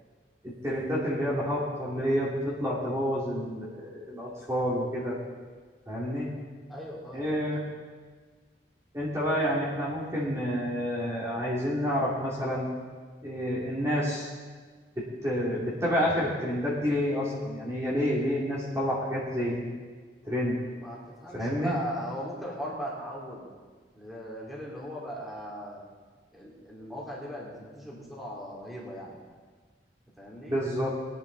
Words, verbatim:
الترندات اللي هي الهابطة اللي هي بتطلع تبوظ ال- الأطفال وكده، فاهمني؟ ايوه فاهمك. إيه، انت بقى يعني احنا ممكن آه، عايزين نعرف مثلا إيه الناس بت... بتتابع اخر الترندات دي ليه اصلا؟ يعني هي ليه ليه الناس تطلع حاجات زي دي ترند؟ ما تفهمش فاهمني؟ بقى، هو ممكن الحوار بقى تعود، غير اللي هو بقى ال- المواقع دي بقت بتنتشر بسرعة رهيبة يعني. أنت فاهمني؟ بالظبط.